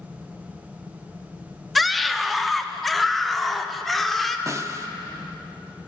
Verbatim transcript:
(no speech)